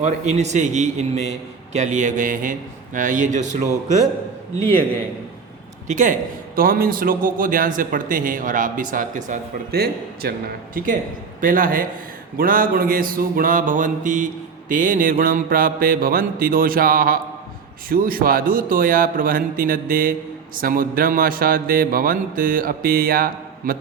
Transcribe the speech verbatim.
और इनसे ही इनमें क्या लिए गए हैं, ये जो श्लोक लिए गए हैं। ठीक है, तो हम इन श्लोकों को ध्यान से पढ़ते हैं और आप भी साथ के साथ पढ़ते चलना। ठीक है, पहला है गुणा गुणगेषु गुणा भवन्ति ते निर्गुणं प्राप्य भवन्ति दोषाः शुष्वादु तोया प्रवहन्ति नद्ये समुद्रम आसाद्य भवन्त अपेया।